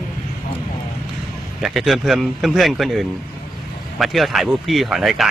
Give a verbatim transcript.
อยากจะเชิญเพื่อนเพื่อนๆคนอื่นมาเที่ยวถ่ายรูปที่หอนาฬิกา